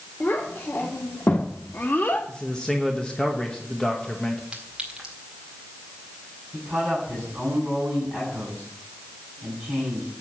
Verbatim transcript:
This is a single discovery, said the doctor meant. He caught up his own rolling echoes and changed